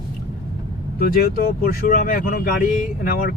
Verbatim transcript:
তো যেহেতু পরশুরামে এখনো গাড়ি নেওয়ার